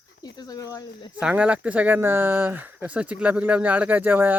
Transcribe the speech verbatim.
इथं सगळं वाढलेलं आहे. सांगायला लागते सगळ्यांना कसं चिखला पिकल्या म्हणजे अडकायच्या वया